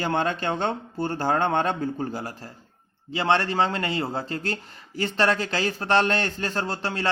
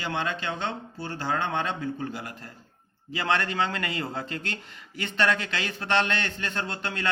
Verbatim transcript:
ये हमारा क्या होगा, पूर्व धारणा हमारा बिल्कुल गलत है। ये हमारे दिमाग में नहीं होगा, क्योंकि इस तरह के कई अस्पताल हैं, इसलिए सर्वोत्तम इलाज